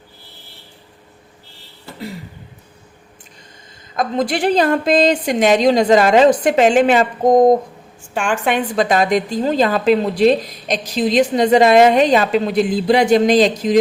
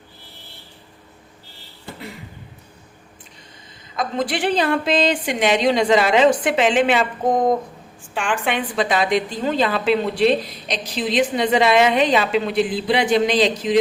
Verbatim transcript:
अब मुझे जो यहाँ पे सिनेरियो नज़र आ रहा है, उससे पहले मैं आपको स्टार साइंस बता देती हूँ। यहाँ पे मुझे एक्यूरियस नज़र आया है, यहाँ पे मुझे लिब्रा जेमिनी एक्यूरियस